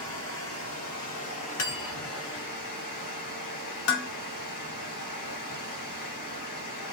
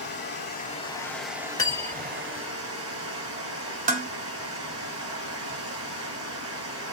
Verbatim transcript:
(no speech)